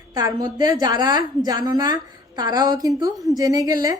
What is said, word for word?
তার মধ্যে যারা জানো না তারাও কিন্তু জেনে গেলে